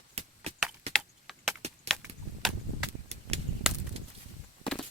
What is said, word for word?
(no speech)